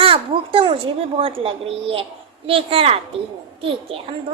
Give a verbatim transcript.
हाँ भूख तो मुझे भी बहुत लग रही है, लेकर आती हूँ। ठीक है, हम